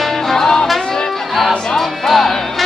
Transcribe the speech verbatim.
Our house on fire.